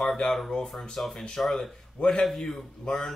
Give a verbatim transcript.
carved out a role for himself in Charlotte. What have you learned